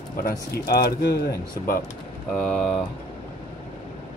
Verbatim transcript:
barang C R ke kan, sebab uh,